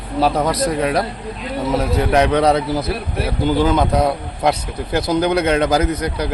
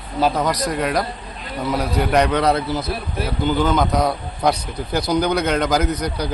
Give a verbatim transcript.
মাথা ফাটছে গাড়িটা, মানে যে ড্রাইভার আরেকজন আছিল দুজনের মাথা ফাটছে। পেছন দিয়ে বলে গাড়িটা বাড়ি দিছে একটা